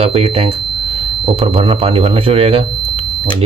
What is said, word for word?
आपका ये टैंक ऊपर भरना, पानी भरना शुरू हो जाएगा।